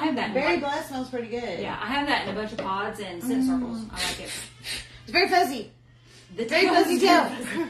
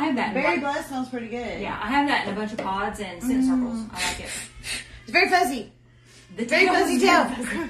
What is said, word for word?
I have that. Berry Blast smells pretty good. Yeah, I have that in a bunch of pods and scent mm. circles. I like it. It's very fuzzy. The very fuzzy tail.